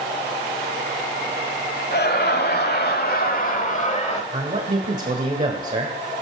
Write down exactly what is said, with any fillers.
On what new pizza will you go, sir?